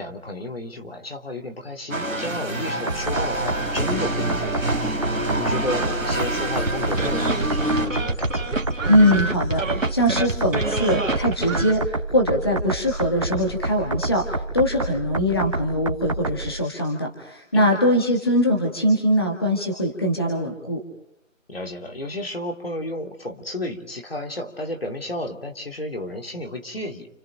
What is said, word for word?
两个朋友因为一句玩笑话有点不开心，这让我意识到说话的话真的不能太开心。我觉得一些说话风格真的可以调整改进。嗯，好的，像是讽刺、太直接，或者在不适合的时候去开玩笑，都是很容易让朋友误会或者是受伤的。那多一些尊重和倾听呢，关系会更加的稳固。了解了，有些时候朋友用讽刺的语气开玩笑，大家表面笑着，但其实有人心里会介意。